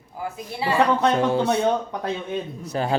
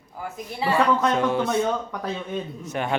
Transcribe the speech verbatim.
O, sige na. Basta kung kaya so, kong tumayo, patayuin. Sa